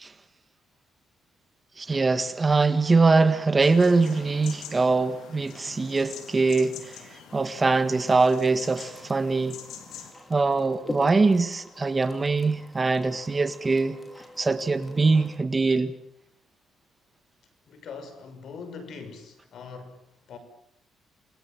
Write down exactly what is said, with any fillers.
Yes, uh, your rivalry uh, with C S K uh, fans is always uh, funny. Uh, why is uh, M I and C S K such a big deal? because um, both the teams are